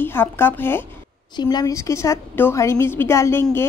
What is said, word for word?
Half cup है। शिमला मिर्च के साथ दो हरी मिर्च भी डाल देंगे।